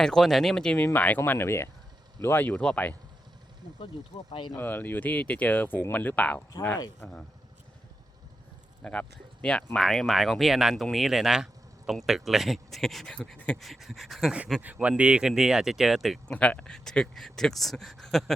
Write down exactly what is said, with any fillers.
อ้โคนแถวนี้มันจะมีหมายของมันเหรอพี่หรือว่าอยู่ทั่วไปมันก็อยู่ทั่วไปนะเอออยู่ที่จะเจอฝูงมันหรือเปล่าใช่นะครับเนี่ยหมายหมายของพี่อนันต์ตรงนี้เลยนะตรงตึกเลย วันดีคืนดีอาจจะเจอตึกตึกตึก